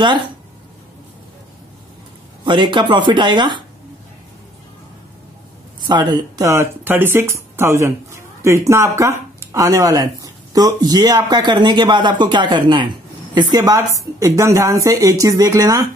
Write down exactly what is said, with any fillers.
हजार और एक का प्रॉफिट आएगा साठ थर्टी सिक्स थाउजेंड। तो इतना आपका आने वाला है। तो ये आपका करने के बाद आपको क्या करना है, इसके बाद एकदम ध्यान से एक चीज देख लेना।